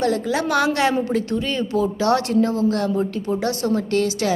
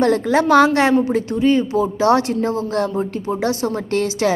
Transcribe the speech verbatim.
நம்மளுக்குலாம் மாங்காய் இப்படி துருவி போட்டால் சின்ன வெங்காயம் பொட்டி போட்டால் சும்மா டேஸ்ட்டாக